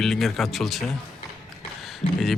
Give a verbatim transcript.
Building এর কাজ চলছে। এই যে